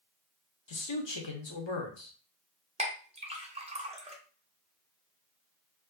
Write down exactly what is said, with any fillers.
To stew chickens or birds.